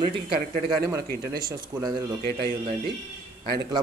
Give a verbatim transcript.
కమ్యూనిటీకి కనెక్టెడ్గానే మనకు international school అనేది లొకేట్ అయ్యి ఉందండి. And club